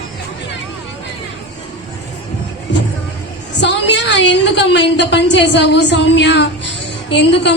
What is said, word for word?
సౌమ్య ఎందుకమ్మా ఇంత పని చేసావు? సౌమ్య ఎందుకమ్మా?